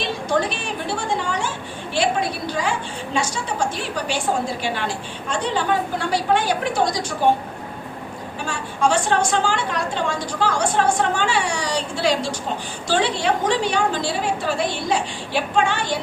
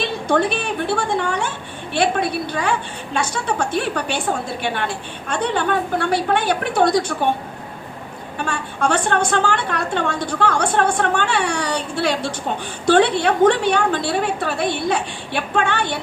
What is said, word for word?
தொழுகையை விடுவதனால ஏற்படுகின்ற நஷ்டத்தை பற்றியும் இப்போ பேச வந்திருக்கேன் நான். அது நம்ம இப்போ நம்ம இப்போலாம் எப்படி தொழுதுட்ருக்கோம்? நம்ம அவசர அவசரமான காலத்தில் வாழ்ந்துட்டு இருக்கோம், அவசர அவசரமான இதில் இருந்துட்டு இருக்கோம். தொழுகையை முழுமையாக நம்ம நிறைவேற்றுறதே இல்லை. எப்படா